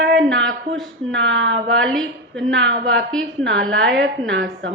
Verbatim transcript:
नाखुश, नावालिक, नावाकिफ, नालायक, नासमझ।